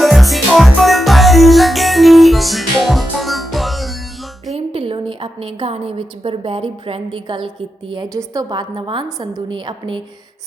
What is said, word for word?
ਪ੍ਰੇਮ ਢਿੱਲੋਂ ਨੇ ਆਪਣੇ ਗਾਣੇ ਵਿੱਚ ਬਰਬੈਰੀ ਬ੍ਰਾਂਡ ਦੀ ਗੱਲ ਕੀਤੀ ਹੈ, ਜਿਸ ਤੋਂ ਬਾਅਦ ਨਵਾਨ ਸੰਧੂ ਨੇ ਆਪਣੇ